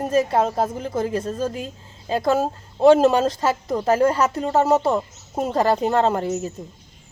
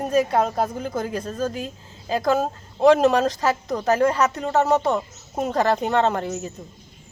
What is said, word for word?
যে কাজগুলি করে গেছে, যদি এখন অন্য মানুষ থাকতো তাহলে ওই হাতি লুটার মতো খুন খারাপি মারামারি হয়ে যেত।